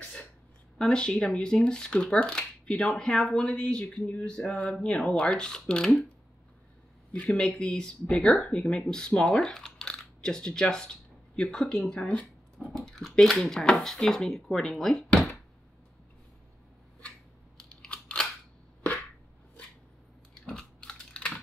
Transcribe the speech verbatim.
on a sheet. I'm using a scooper. If you don't have one of these, you can use, uh, you know, a large spoon. You can make these bigger. You can make them smaller. Just adjust your cooking time, baking time, excuse me, accordingly.